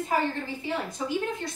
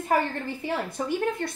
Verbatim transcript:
how you're going to be feeling. So even if you're